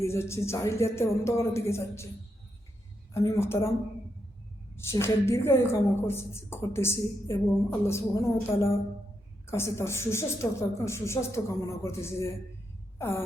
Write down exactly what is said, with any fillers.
যাচ্ছে, জাহিলিয়াতের অন্ধকারের দিকে যাচ্ছে। আমি মুহতারাম শেখের দীর্ঘায়ু কামনা করতেছি এবং আল্লাহ সুবহানাহু ওয়া তাআলা কাছে তার সুস্বাস্থ্য সুস্বাস্থ্য কামনা করতেছি যে